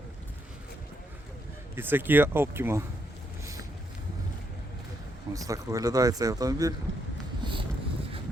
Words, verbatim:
І це Kia Optima. Ось так виглядає цей автомобіль.